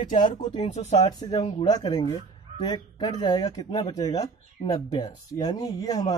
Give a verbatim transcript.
चार को तीन सौ साठ से जब हम गुणा करेंगे तो एक कट जाएगा, कितना बचेगा, नब्बे अंश। यानी ये हमारा